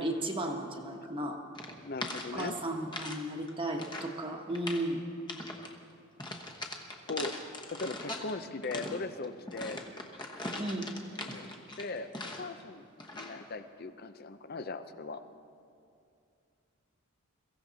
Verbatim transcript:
一番なんじゃないかな。なるほどね。お母さんになりたいとか、うん。こう例えば結婚式でドレスを着て、うん、でお母さんになりたいっていう感じなのかな、じゃあそれは。